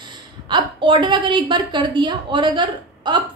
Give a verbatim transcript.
अब ऑर्डर अगर एक बार कर दिया और अगर अब